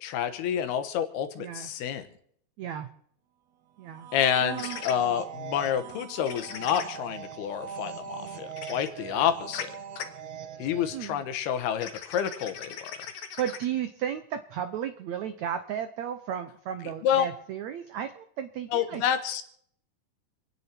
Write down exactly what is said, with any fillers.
tragedy and also ultimate Yeah. sin. Yeah. Yeah. And, uh, Mario Puzo was not trying to glorify the Mafia, quite the opposite. He was Hmm. trying to show how hypocritical they were. But do you think the public really got that though from from E the well that series? I don't think they did, well, I that's